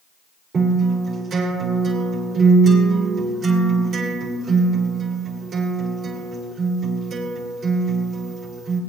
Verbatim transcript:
(no speech)